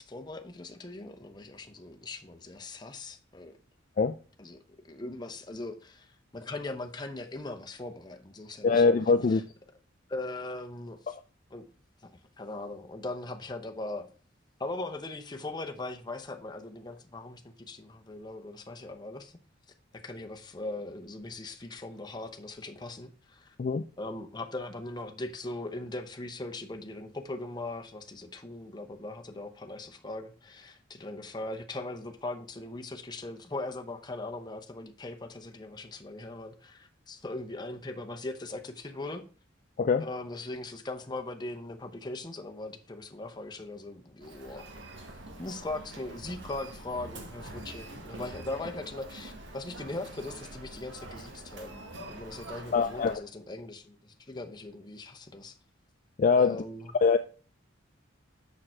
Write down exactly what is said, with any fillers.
vorbereiten für das Interview. Also da war ich auch schon so schon mal sehr sass. Weil, ja? Also irgendwas, also man kann ja, man kann ja immer was vorbereiten. So ist ja, ja, ja, die wollten nicht. Ähm, und, keine Ahnung. Und dann habe ich halt aber, habe aber auch tatsächlich viel vorbereitet, weil ich weiß halt mal, also den ganzen, warum ich den PhD machen will, glaube das weiß ich aber alles. Da kann ich aber äh, so mäßig speak from the heart und das wird schon passen. Mhm. Ähm, hab dann einfach nur noch dick so in-depth Research über deren Gruppe gemacht, was die so tun, bla bla bla, hatte da auch ein paar nice Fragen, die dann gefallen. Ich habe teilweise so Fragen zu dem Research gestellt, vorher aber auch keine Ahnung mehr, als aber die Paper tatsächlich einfach schon zu lange her waren. Das war irgendwie ein Paper, was jetzt erst akzeptiert wurde. Okay. Ähm, deswegen ist es ganz neu bei den Publications und dann war die, glaube ich, so Nachfrage gestellt, also ja. Du fragst nur, sie fragen Fragen, Herr Fritsche. Da war ich, da war ich halt schon, was mich genervt hat, ist, dass die mich die ganze Zeit gesiezt haben. Das ist ja gar nicht mehr gewohnt, das ist im Englischen. Das triggert mich irgendwie, ich hasse das. Ja, ähm, ja.